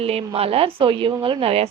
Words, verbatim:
மலர். So இவங்களும் நிறையா